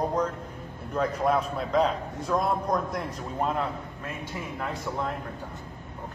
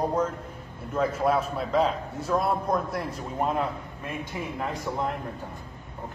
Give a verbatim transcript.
forward, and do I collapse my back? These are all important things that we want to maintain nice alignment on.